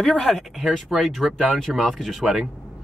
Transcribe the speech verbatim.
Have you ever had hairspray drip down into your mouth because you're sweating?